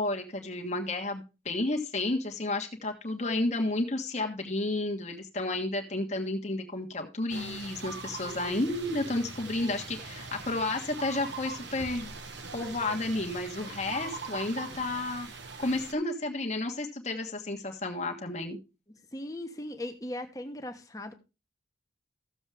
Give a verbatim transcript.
Histórica de uma guerra bem recente, assim, eu acho que tá tudo ainda muito se abrindo, eles estão ainda tentando entender como que é o turismo, as pessoas ainda estão descobrindo, acho que a Croácia até já foi super povoada ali, mas o resto ainda tá começando a se abrir, né? Não sei se tu teve essa sensação lá também. Sim, sim, e e é até engraçado